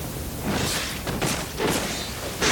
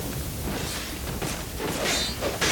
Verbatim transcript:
(no speech)